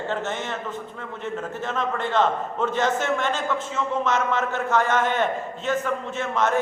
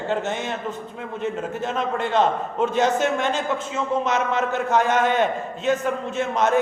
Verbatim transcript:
कर गए हैं तो सच में मुझे नरक जाना पड़ेगा, और जैसे मैंने पक्षियों को मार मार कर खाया है ये सब मुझे मारे